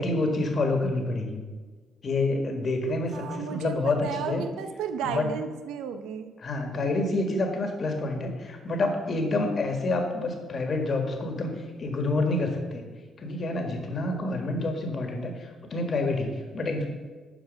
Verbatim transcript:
कि वो चीज़ फ़ॉलो करनी पड़ेगी। ये देखने में हाँ, सक्सेस मुझे मतलब भी बहुत पता है अच्छी और है, मेरे पास पर बट गाइडेंस भी होगी। हाँ, गाइडेंस ये चीज़ आपके पास प्लस पॉइंट है, बट आप एकदम ऐसे आप बस प्राइवेट जॉब्स को एकदम इग्नोर नहीं कर सकते। क्योंकि क्या है ना, जितना गवर्नमेंट जॉब्स इम्पोर्टेंट है, उतनी प्राइवेट ही। बट एक